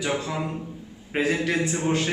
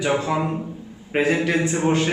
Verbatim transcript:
যখন প্রেজেন্ট টেন্সে বসে